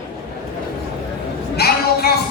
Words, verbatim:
Now